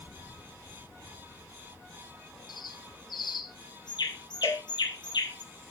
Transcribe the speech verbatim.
(no speech)